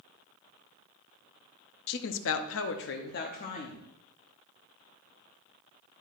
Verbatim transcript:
She can spout poetry without trying.